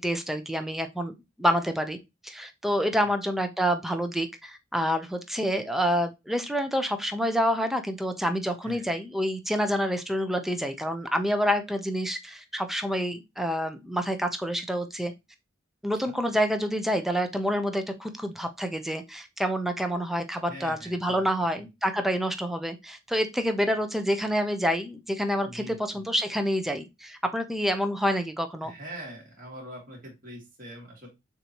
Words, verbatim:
Test আরকি আমি এখন বানাতে পারি। তো এটা আমার জন্য একটা ভালো দিক। আর হচ্ছে আ রেস্টুরেন্টে তো সবসময় যাওয়া হয় না। কিন্তু হচ্ছে আমি যখনই হ্যাঁ। যাই ওই চেনা জানা রেস্টুরেন্ট গুলাতেই যাই। কারণ আমি আবার আরেকটা জিনিস সবসময় আ মাথায় কাজ করে সেটা হচ্ছে নতুন কোন জায়গায় যদি যাই তাহলে একটা মনের মধ্যে একটা খুঁতখুঁত ভাব থাকে যে কেমন না কেমন হয় খাবারটা? হ্যাঁ, হ্যাঁ, যদি ভালো হ্যাঁ, না হয় হ্যাঁ। টাকাটাই নষ্ট হবে। তো এর থেকে বেটার হচ্ছে যেখানে আমি যাই, যেখানে আমার জি, খেতে জি। পছন্দ সেখানেই যাই। আপনার কি এমন হয় নাকি কখনো? হ্যাঁ, আমারও আপনার ক্ষেত্রেই সেম আসলে